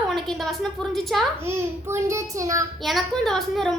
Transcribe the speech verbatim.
உனக்கு இந்த வசனம் புரிஞ்சுச்சா? ம் புரிஞ்சுச்சுனா. எனக்கும் இந்த வசனம் ரொம்ப